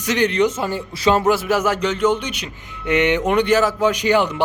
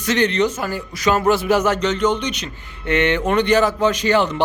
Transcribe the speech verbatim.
veriyoruz. Hani şu an burası biraz daha gölge olduğu için e, onu diğer akvaryum şeyi aldım.